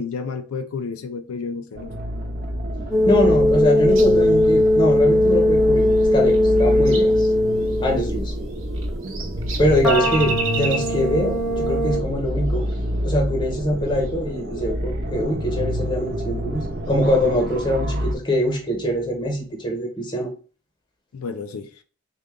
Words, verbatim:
Yamal puede cubrir ese hueco y yo digo que no. No, no, o sea, yo no puedo permitir, no, realmente no lo puede cubrir, está lejos, está muy lejos, años luz. Pero digamos que de los que veo, yo creo que es como el único, o sea, tú le dices a Peladito y dice, uy, qué chévere es el Yamal, como cuando nosotros éramos chiquitos, que uy, qué chévere es el Messi, qué chévere es el Cristiano. Bueno, sí.